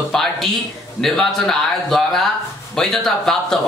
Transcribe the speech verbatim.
party निर्वाचन आयोग द्वारा वैधता प्राप्त